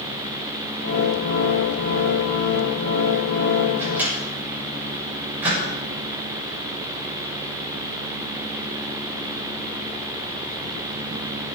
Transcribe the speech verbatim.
(no speech)